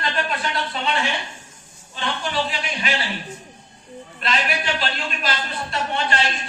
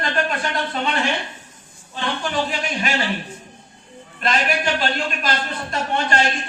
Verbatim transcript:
नब्बे परसेंट हम समझ है और हमको नौकरियां कहीं है नहीं। प्राइवेट जब बलियों के पास में सत्ता पहुंच जाएगी